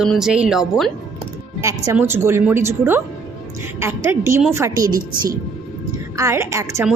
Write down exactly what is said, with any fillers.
অনুযায়ী লবণ, এক চামচ গোলমরিচ গুঁড়ো, একটা ডিমও ফাটিয়ে দিচ্ছি, আর এক চামচ